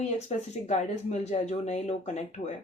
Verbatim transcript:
कोई एक specific guidance मिल जाए जो नए लोग कनेक्ट हुए।